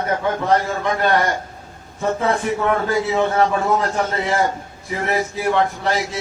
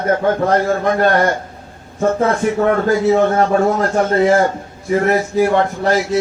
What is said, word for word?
देखो फ्लाईओवर बन रहा है, सत्तर अस्सी करोड़ रुपए की योजना बड़ुआ में चल रही है, सीवरेज की, वाटर सप्लाई की।